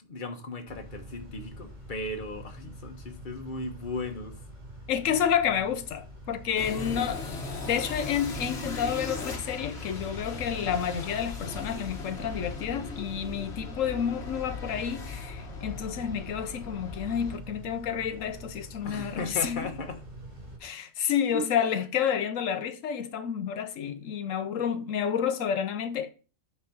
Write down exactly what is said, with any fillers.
digamos, como de carácter científico, pero ay, son chistes muy buenos. Es que eso es lo que me gusta, porque no, de hecho he, he intentado ver otras series que yo veo que la mayoría de las personas las encuentran divertidas y mi tipo de humor no va por ahí, entonces me quedo así como que, ay, ¿por qué me tengo que reír de esto si esto no me da risa? Sí, o sea, les quedo debiendo la risa y estamos mejor así y me aburro, me aburro soberanamente.